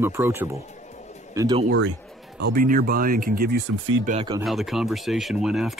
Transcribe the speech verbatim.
approachable. And don't worry, I'll be nearby and can give you some feedback on how the conversation went after.